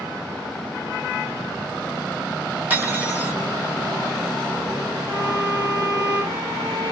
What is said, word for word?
(no speech)